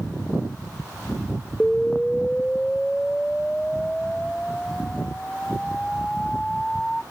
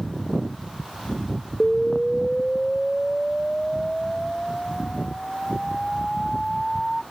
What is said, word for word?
(no speech)